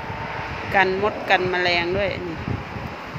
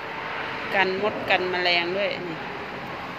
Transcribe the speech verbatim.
กันมดกันแมลงด้วยนี่